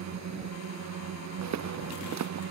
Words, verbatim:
(no speech)